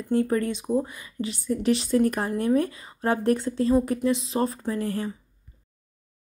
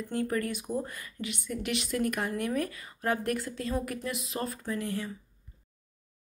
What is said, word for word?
इतनी पड़ी इसको डिश से डिश से निकालने में। और आप देख सकते हैं वो कितने सॉफ्ट बने हैं।